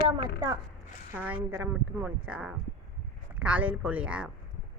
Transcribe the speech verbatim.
சாயந்தரம் மட்டும் போணுச்சா? காலையில் போகலையா?